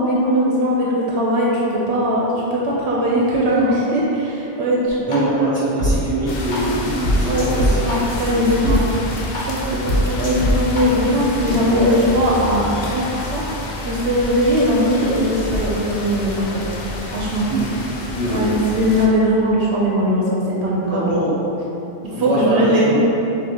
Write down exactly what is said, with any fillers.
Mais malheureusement, avec le travail, je peux pas, je peux pas travailler que la nuit. Ouais, du coup, Donc, en matière de sécurité et tout, il faut ouais, faire c'est ça. parfait, vraiment. Ouais, vraiment, vraiment, si jamais le choix à faire ça, je vais réveiller la nuit et je serai optimisée. Franchement. Oui, Ouais, oui. si j'avais vraiment le choix, mais malheureusement, c'est pas le Ah cas. bon? Il faut que je Voilà, relève.